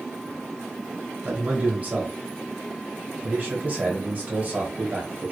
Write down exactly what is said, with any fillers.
But he might do it himself. So he shook his head and installed softly back the